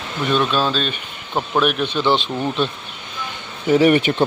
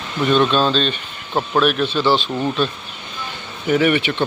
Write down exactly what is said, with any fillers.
ਬਜ਼ੁਰਗਾਂ ਦੇ ਕੱਪੜੇ, ਕਿਸੇ ਦਾ ਸੂਟ ਇਹਦੇ ਵਿੱਚ